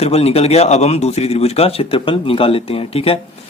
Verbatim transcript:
क्षेत्रफल निकल गया। अब हम दूसरी त्रिभुज का क्षेत्रफल निकाल लेते हैं। ठीक है,